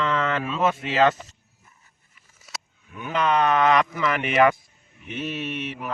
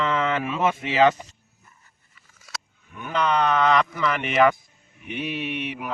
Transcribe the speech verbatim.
Mosias Natmanias Him